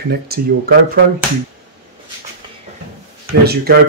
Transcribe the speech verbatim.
connect to your GoPro. There's your GoPro.